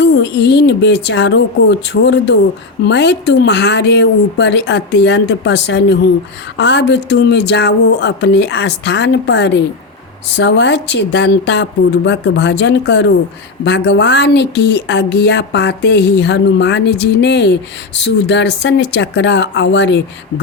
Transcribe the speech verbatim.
इन बेचारों को छोड़ दो, मैं तुम्हारे ऊपर अत्यंत प्रसन्न हूँ। अब तुम जाओ अपने स्थान पर, स्वच्छंदता पूर्वक भजन करो। भगवान की आज्ञा पाते ही हनुमान जी ने सुदर्शन चक्र और